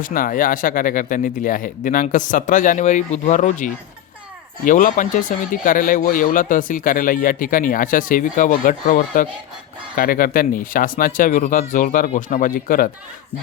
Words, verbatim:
घोषणा या आशा कार्यकर्त्यांनी दिली आहे. दिनांक सतरा जानेवारी बुधवार रोजी येवला पंचायत समिती कार्यालय व येवला तहसील कार्यालय या ठिकाणी आशा सेविका व गट प्रवर्तक कार्यकर्त्यांनी शासनाच्या विरोधात जोरदार घोषणाबाजी करत